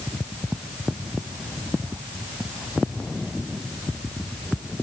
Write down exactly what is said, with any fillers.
(no speech)